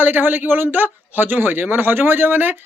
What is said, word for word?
এটা হলে কি বলুন তো হজম হয়ে যাবে, মানে হজম হয়ে যাবে মানে